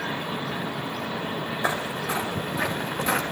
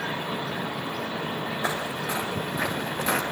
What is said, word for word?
(no speech)